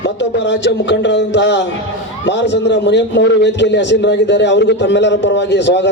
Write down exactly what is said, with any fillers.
ಮತ್ತೊಬ್ಬ ರಾಜ್ಯ ಮುಖಂಡರಾದಂತಹ ಮಾರಸಂದ್ರ ಮುನಿಯಪ್ಪನವರು ವೇದಿಕೆಯಲ್ಲಿ ಆಸೀನರಾಗಿದ್ದಾರೆ. ಅವರಿಗೂ ತಮ್ಮೆಲ್ಲರ ಪರವಾಗಿ ಸ್ವಾಗತ.